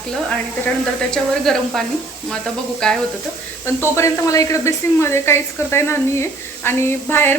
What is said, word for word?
आणि त्याच्यानंतर त्याच्यावर गरम पाणी. मग आता बघू काय होतं तर. पण तोपर्यंत मला इकडे बेसिंगमध्ये काहीच करता येणार नाही आहे आणि बाहेर